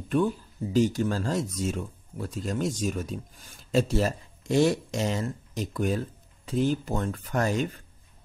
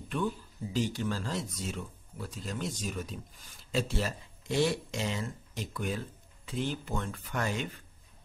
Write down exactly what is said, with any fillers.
into D কিমান হয় zero' গতিকে আমি জিৰ' দিম এতিয়া A N equal three point five